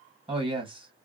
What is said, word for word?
Oh, yes.